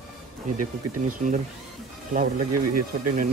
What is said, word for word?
ये देखो कितनी सुंदर फ्लावर लगे हुए हैं छोटे नन्हे।